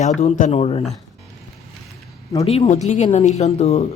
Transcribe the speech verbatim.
ಯಾವುದು ಅಂತ ನೋಡೋಣ. ನೋಡಿ, ಮೊದಲಿಗೆ ನಾನು ಇಲ್ಲೊಂದು